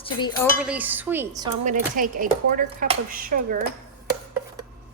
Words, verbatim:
to be overly sweet. So I'm going to take a quarter cup of sugar